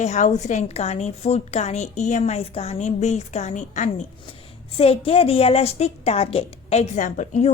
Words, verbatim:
House rent కానీ, food కానీ, EMIs కానీ, బిల్స్ కానీ అన్నీ. Set A realistic target. Example, you